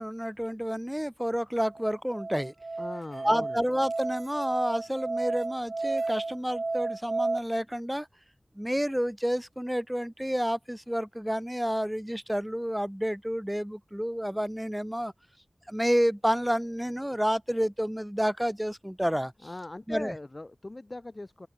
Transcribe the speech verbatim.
ఉన్నటువంటివన్నీ four ఓ clock వరకు ఉంటాయి. ఆ! ఆ అవునండి. తర్వాతనేమో అసలు మీరేమో వచ్చి కస్టమర్ తోటి సంబంధం లేకుండా మీరు చేసుకునేటువంటి ఆఫీస్ వర్క్ గానీ, ఆ రిజిస్టర్లు, అప్డేటు, డే బుక్‌లు అవన్నీనేమో మీ పనులన్నీను రాత్రి తొమ్మిది దాకా చేసుకుంటారా? ఆ! అంటే మరి రొ తొమ్మిది దాకా చేసుకో